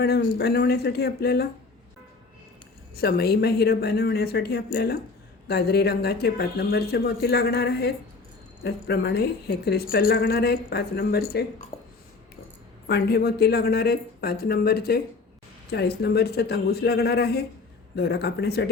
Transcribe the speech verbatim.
पण बनवण्यासाठी आपल्याला समई महिरं बनवण्यासाठी आपल्याला गाजरी रंगाचे पाच नंबरचे मोती लागणार आहेत. त्याचप्रमाणे हे क्रिस्टल लागणार आहेत पाच नंबरचे. पांढरे मोती लागणार आहेत पाच नंबरचे. चाळीस नंबरचं तंगूस लागणार आहे. दोरा कापण्यासाठी